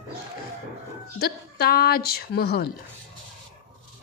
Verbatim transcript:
The Taj Mahal.